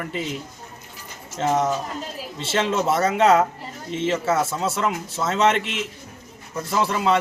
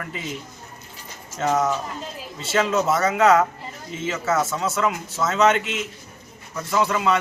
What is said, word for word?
విషయంలో భాగంగా ఈ యొక్క సంవత్సరం స్వామివారికి ప్రతి సంవత్సరం